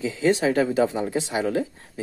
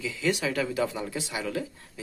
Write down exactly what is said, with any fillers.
সেই চাৰিটা ভিডিও আপোনালোকে চাই ললে